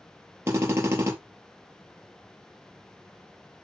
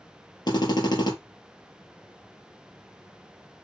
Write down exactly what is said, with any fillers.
(no speech)